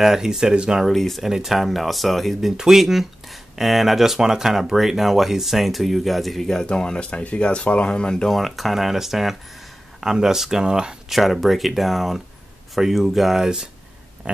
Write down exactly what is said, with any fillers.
that he said he's going to release anytime now. So he's been tweeting, and I just want to kind of break down what he's saying to you guys if you guys don't understand. If you guys follow him and don't kind of understand, I'm just going to try to break it down for you guys